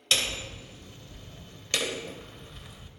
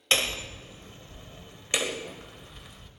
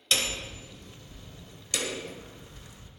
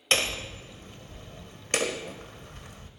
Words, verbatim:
(no speech)